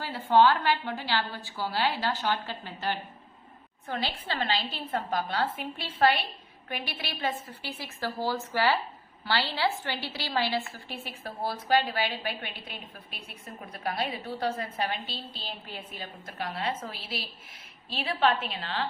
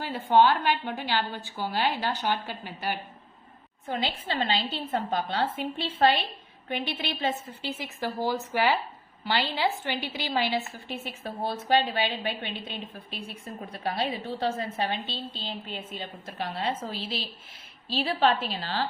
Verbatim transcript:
இந்த ஃபார்மேட் மட்டும் ஞாபகம் வச்சுக்கோங்க. இதான் ஷார்ட்கட் மெத்தட். ஸோ நெக்ஸ்ட் நம்ம நைன்டீன் சம் பார்க்கலாம். Simplify twenty-three plus fifty-six the whole square minus twenty-three minus fifty-six the whole square divided by twenty-three into fifty-six ன்னு கொடுத்துருக்காங்க. இது two thousand seventeen T N P S C ல கொடுத்துருக்காங்க. So இது இது பார்த்தீங்கன்னா